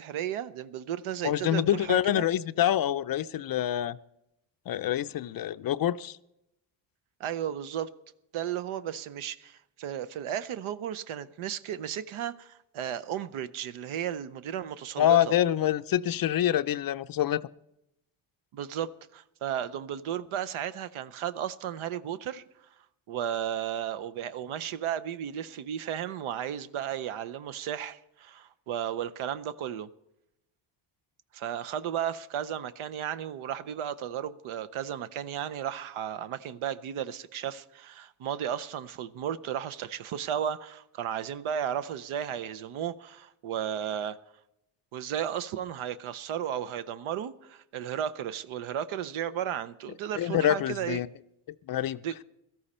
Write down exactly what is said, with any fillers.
سحريه ديمبلدور ده زي هو مش تقدر ديمبلدور تقول حاجه غالبا كده. الرئيس بتاعه او رئيس ال رئيس الهوجورتس. ايوه بالظبط، ده اللي هو بس مش في, في الاخر هوجورتس كانت مسك مسكها آه، اومبريدج اللي هي المديره اه دي المتسلطه. الست الشريرة دي المتسلطة. بالظبط. فدومبلدور بقى ساعتها كان خد اصلا هاري بوتر و... وب... وماشي بقى بيه بيلف بيه فاهم، وعايز بقى يعلمه السحر و... والكلام ده كله. فخده بقى في كذا مكان يعني، وراح بيه بقى تجارب كذا مكان يعني، راح أماكن بقى جديدة لاستكشاف ماضي أصلا فولدمورت، راحوا استكشفوه سوا. كانوا عايزين بقى يعرفوا ازاي هيهزموه و... وازاي أصلا هيكسروا أو هيدمروا الهراكرس. والهراكرس دي عبارة عن تقدر ايه تقول حاجة هيراكلس كده دي؟ ايه، اسم غريب. دي